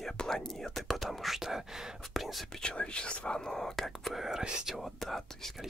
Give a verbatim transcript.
планеты, потому что, в принципе, человечество, оно как бы растет, да, то есть количество